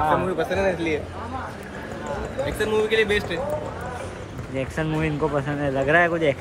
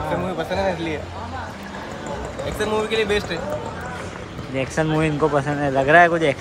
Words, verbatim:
Movie पसंद है इसलिए एक्शन मूवी के लिए बेस्ट है। एक्शन मूवी इनको पसंद है, लग रहा है कुछ